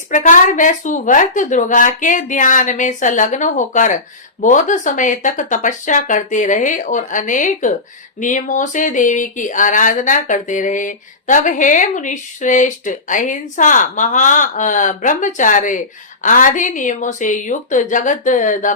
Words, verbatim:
इस प्रकार वह सुव्रत दुर्गा के ध्यान में संलग्न होकर बहुत समय तक तपस्या करते रहे और अनेक नियमों से देवी की आराधना करते रहे। तब हे मुनिश्रेष्ठ, अहिंसा, महा ब्रह्मचार्य आदि नियमों से युक्त जगत